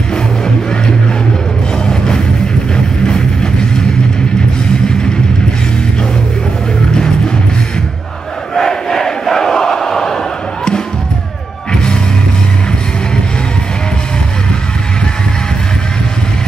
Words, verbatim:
(no speech)